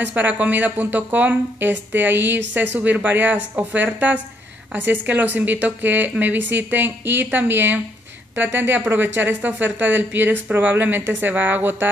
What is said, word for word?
para comida punto com. Este, ahí sé subir varias ofertas, así es que los invito a que me visiten y también traten de aprovechar esta oferta del Purex, probablemente se va a agotar.